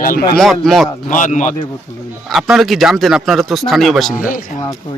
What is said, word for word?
মদ মদ আপনারা কি জানতেন? আপনারা তো স্থানীয় বাসিন্দা।